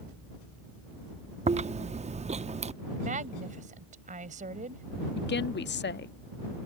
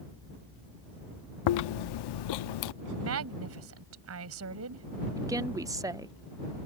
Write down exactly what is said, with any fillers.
Magnificent, I asserted. Again we say.